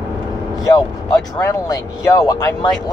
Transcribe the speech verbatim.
Yo, adrenaline. Yo, I might